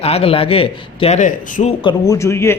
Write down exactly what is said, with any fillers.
આગ લાગે ત્યારે શું કરવું જોઈએ